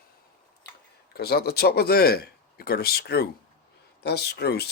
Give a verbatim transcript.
because at the top of there you've got a screw. That screw's